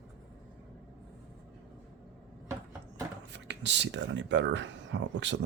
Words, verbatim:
If I can see that any better, how it looks on the